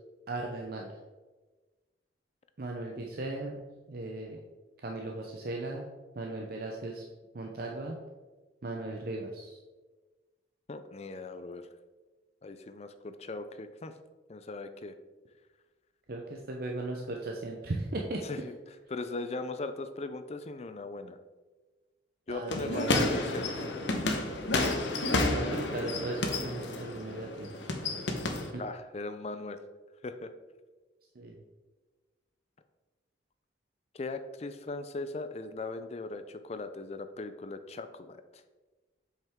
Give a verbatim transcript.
Armand, Manuel Pincel, eh, Camilo José Cela, Manuel Velázquez Montalva, Manuel Rivas. Ni idea, brother. Ahí sí más corchado que quién sabe qué. Creo que este juego nos corcha siempre. Sí, pero esta vez llevamos hartas preguntas y ni una buena. Yo voy a poner más Claro, eso es un- un- Ah, era un Manuel. Sí. ¿Qué actriz francesa es la vendedora de chocolates de la película Chocolate?